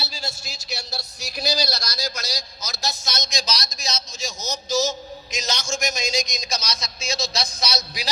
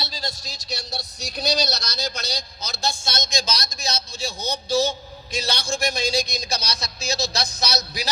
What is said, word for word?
भी वेस्टीज के अंदर सीखने में लगाने पड़े और दस साल के बाद भी आप मुझे होप दो कि लाख रुपए महीने की इनकम आ सकती है, तो दस साल बिना